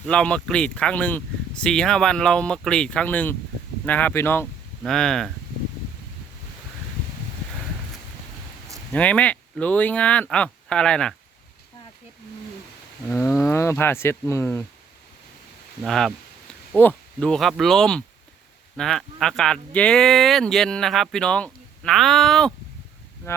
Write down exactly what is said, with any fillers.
เรามากรีดครั้งหนึ่งสี่ห้าวันเรามากรีดครั้งหนึ่งนะครับพี่น้องนะยังไงแม่ลุยงานเอ้าผ้าอะไรนะผ้าเช็ดมือเออผ้าเช็ดมือนะครับโอ้ดูครับลมนะฮะอากาศเย็นเย็นนะครับพี่น้องหนาว